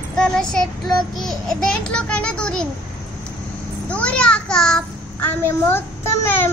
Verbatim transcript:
తన షర్ట్లోకి దేంట్లోకైనా దూరింది. దూరాక ఆమె మొత్తం